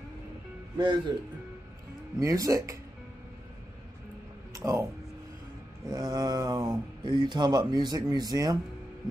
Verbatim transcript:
Music. Music? Oh. Oh. Are you talking about Music Museum?